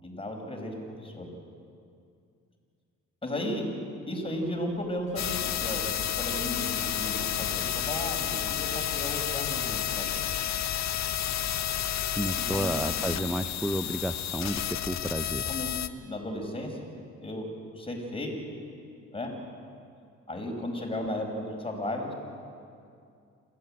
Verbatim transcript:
E estava de presente para o professor. Mas aí, isso aí virou um problema para mim. Começou a fazer mais por obrigação do que por prazer. Na adolescência, eu ser feio, né? Aí quando chegava na época do trabalho,